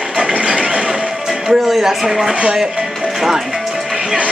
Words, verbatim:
Really? That's how you want to play it? Fine.